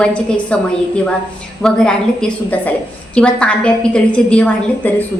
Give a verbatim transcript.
देवांचे काही समय देवा वगैरे आणले ते सुद्धा चालेल, किंवा तांब्या पितळीचे देव आणले तरी सुद्धा